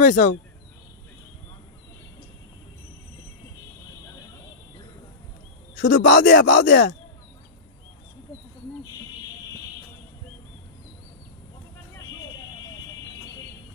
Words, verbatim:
पैसा शुद्ध पाव दिया पाव दिया